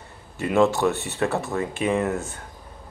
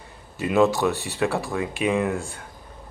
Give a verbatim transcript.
de notre suspect quatre-vingt-quinze